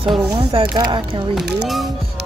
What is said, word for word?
So the ones I got I can reuse.